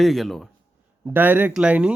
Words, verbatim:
হয়ে গেল, ডাইরেক্ট লাইনই